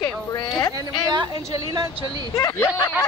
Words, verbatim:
Okay, oh. Brett and, and we are Angelina Jolie. Yeah.